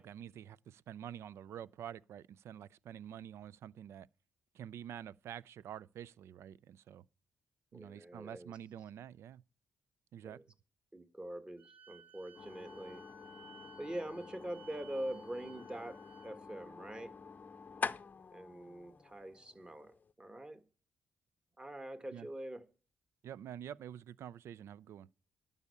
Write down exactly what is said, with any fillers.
that means they have to spend money on the real product, right? Instead of like spending money on something that can be manufactured artificially, right? And so, you know, yeah, they spend less money doing that. Yeah, exactly. That's pretty garbage, unfortunately. But yeah, I'm gonna check out that uh, Brain dot F M, right? And Ty Smeller. All right. All right. I'll catch yeah. you later. Yep, man. Yep. It was a good conversation. Have a good one.